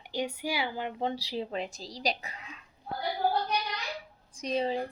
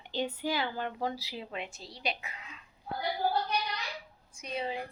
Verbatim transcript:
এসে আমার বোন শুয়ে পড়েছে, এই দেখ শুয়ে পড়েছে।